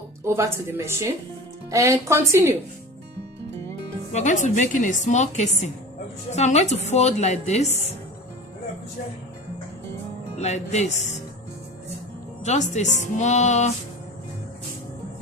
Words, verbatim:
over to the machine and continue. We're going to be making a small casing. So I'm going to fold like this, like this, just a small